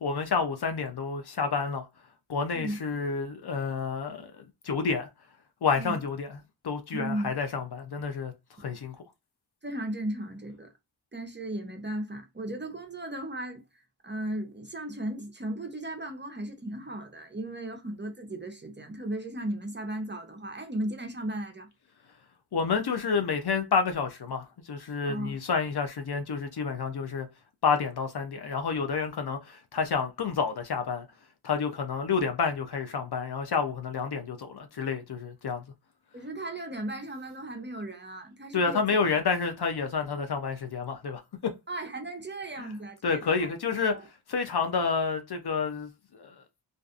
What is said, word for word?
我们下午三点都下班了，国内是、嗯、呃九点，晚上九点、嗯、都居然还在上班、嗯，真的是很辛苦。非常正常这个，但是也没办法。我觉得工作的话，呃，像全全部居家办公还是挺好的，因为有很多自己的时间，特别是像你们下班早的话，哎，你们几点上班来着？我们就是每天八个小时嘛，就是你算一下时间，就是基本上就是八点到三点，然后有的人可能他想更早的下班，他就可能六点半就开始上班，然后下午可能两点就走了之类，就是这样子。可是他六点半上班都还没有人啊，他是对啊，他没有人，但是他也算他的上班时间嘛，对吧？哎，还能这样子啊？对，可以，就是非常的这个